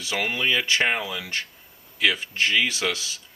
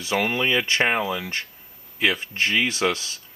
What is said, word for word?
is only a challenge if Jesus